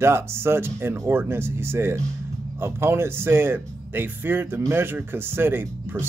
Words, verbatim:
adopt such an ordinance, he said. Opponents said they feared the measure could set a